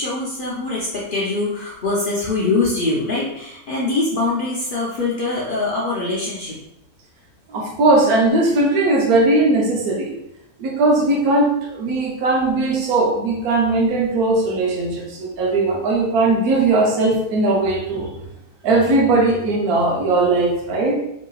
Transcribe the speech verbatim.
shows uh, who respected you versus who used you, right? And these boundaries uh, filter uh, our relationship. Of course, and this filtering is very necessary because we can't we can't be so we can't maintain close relationships with everyone, or you can't give yourself in a way to everybody in uh, your life, right?